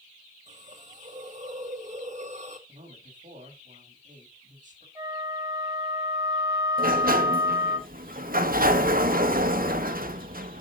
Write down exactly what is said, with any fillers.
No, but before, one, eight, this.